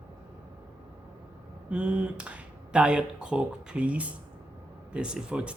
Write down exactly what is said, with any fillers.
Mm, Diet Coke, please. Das, ich wollte